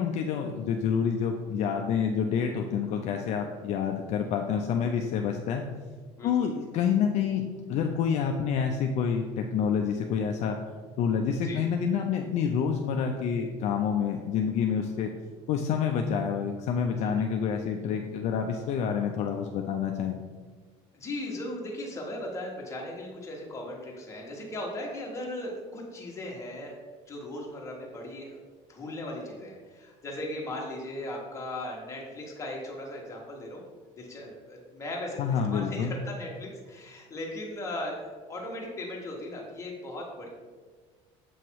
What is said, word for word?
उनकी जो जो ज़रूरी जो यादें, जो डेट होती है, उनको कैसे आप याद कर पाते हैं और समय भी इससे बचता है। हुँ, तो हुँ। कहीं न कहीं अगर कोई आपने ऐसी कोई टेक्नोलॉजी से कोई ऐसा टूल है, जिससे कहीं जी। न कहीं ना आपने अपनी रोज़मर्रा के कामों में, ज़िंदगी में उससे कोई समय बचाया हो, समय बचाने की कोई ऐसी ट्रिक, अगर आप इसके बारे में थोड़ा कुछ बताना चाहें? जी, ज़रूर। देखिए, समय बता बचाने के लिए कुछ ऐसे कॉमन ट्रिक्स हैं। जैसे क्या होता है कि अगर कुछ चीज़ें हैं, जो रोज़मर्रा में बड़ी भूलने वाली चीज़ें हैं। जैसे कि मान लीजिए आपका नेटफ्लिक्स का एक छोटा-सा एग्ज़ाम्पल दे रहा हूँ। दिलच अ, मैं वैसे हाँ, हाँ, इस्तेमाल नहीं बिल्कुल। करता नेटफ्लिक्स, लेकिन अ, ऑटोमैटिक पेमेंट जो होती है ना, ये एक बहुत बड़ी